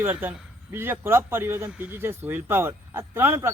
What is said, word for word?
પરિવર્તન, બીજું છે ક્રોપ પરિવર્તન, ત્રીજી છે સોઇલ પાવર. આ ત્રણ